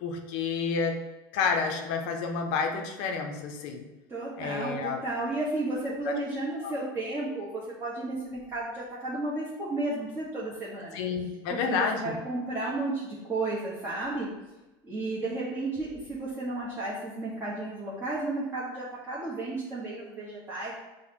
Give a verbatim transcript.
Porque, cara, acho que vai fazer uma baita diferença, assim. Total, Eh total. E, assim, você planejando o seu tempo, você pode ir nesse mercado de atacado uma vez por mês, não precisa toda semana, Sim, é porque você vai verdade. comprar um monte de coisa, sabe. E, de repente, se você não achar esses mercadinhos locais, o mercado de atacado vende também os vegetais